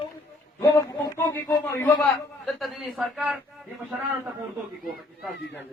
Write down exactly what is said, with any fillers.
Kung magpuntog ikaw mga ibaba, dito nila sarkar, di masyaranan sa puntog ikaw, mag-istal di